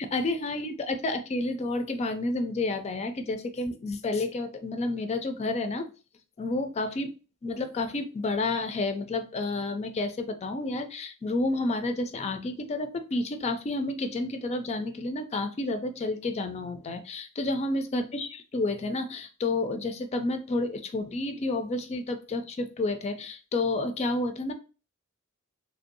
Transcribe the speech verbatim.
अरे हाँ, ये तो अच्छा, अकेले दौड़ के भागने से मुझे याद आया कि जैसे कि पहले क्या होता, मतलब मेरा जो घर है ना, वो काफी, मतलब काफी बड़ा है, मतलब अ, मैं कैसे बताऊं यार। रूम हमारा जैसे आगे की तरफ है, पीछे काफी हमें किचन की तरफ जाने के लिए ना काफी ज्यादा चल के जाना होता है। तो जब हम इस घर पे शिफ्ट हुए थे ना, तो जैसे तब मैं थोड़ी छोटी ही थी ऑब्वियसली, तब जब शिफ्ट हुए थे, तो क्या हुआ था ना।